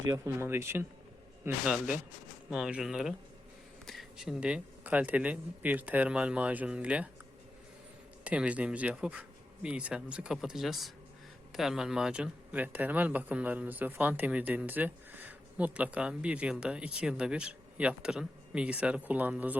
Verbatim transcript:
yapılmadığı için Nihal'de macunları. Şimdi kaliteli bir termal macun ile temizliğimizi yapıp bilgisayarımızı kapatacağız. Termal macun ve termal bakımlarınızı, fan temizliğinizi mutlaka bir yılda, iki yılda bir yaptırın. Bilgisayarı kullandığınız